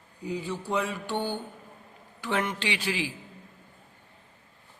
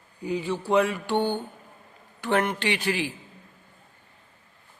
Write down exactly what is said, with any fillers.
is equal to twenty-three.